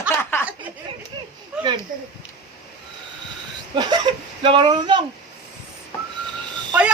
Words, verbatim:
Gan. Na marunong.